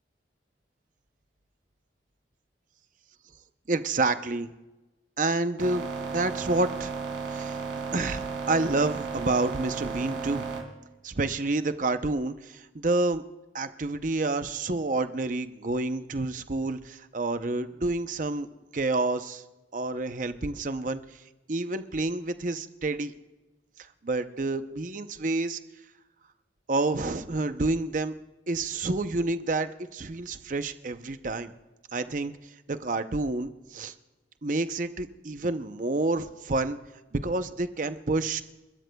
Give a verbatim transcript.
Exactly. And uh, that's what I love about mister Bean too, especially the cartoon. The activity are so ordinary, going to school or uh, doing some chaos or helping someone, even playing with his teddy. But uh, Bean's ways of uh, doing them is so unique that it feels fresh every time. I think the cartoon makes it even more fun because they can push